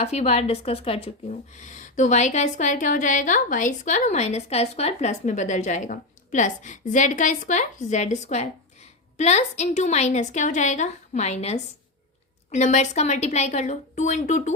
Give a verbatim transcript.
काफ़ी बार डिस्कस कर चुकी हूँ। तो वाई का स्क्वायर क्या हो जाएगा, वाई स्क्वायर और माइनस का स्क्वायर प्लस में बदल जाएगा, प्लस जेड का square Z square, plus into minus क्या हो जाएगा माइनस, नंबर्स का मल्टीप्लाई कर लो, टू इंटू टू